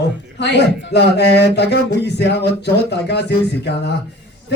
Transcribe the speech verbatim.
好，係嗱誒，大家唔好意思啊，我阻大家少少時間啊。